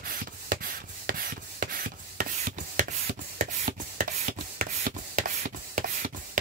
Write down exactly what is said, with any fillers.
(no speech)